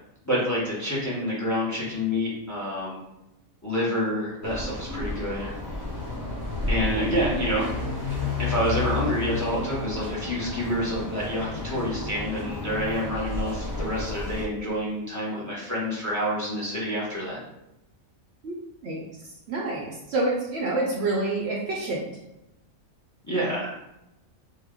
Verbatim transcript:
But like the chicken, the ground chicken meat, um, liver, that stuff was pretty good. And again, you know, if I was ever hungry, that's all it took was like a few skewers of that yakitori stand, and there I am running off the rest of the day enjoying time with my friends for hours in the city after that. Nice, nice. So it's, you know, it's really efficient. Yeah.